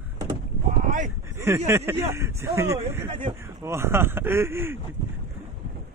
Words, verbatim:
哎，哎呀哎呀，哦，有给大家，哇！